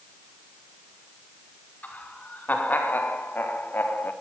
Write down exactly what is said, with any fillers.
(no speech)